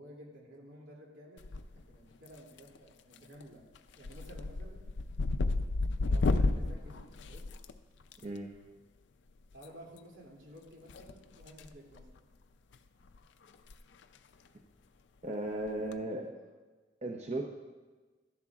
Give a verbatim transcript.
Puede que tener un mundo que me أربعة خمسة مثلا شلوكي مثلا وهذا الدكتور. أنشلوت